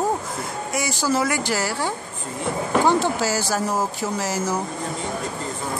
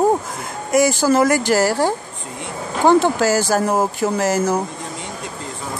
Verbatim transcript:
Oh, sì. E sono leggere? Sì. Quanto pesano più o meno? Mediamente pesano